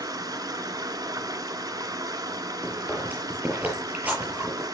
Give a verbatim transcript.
(no speech)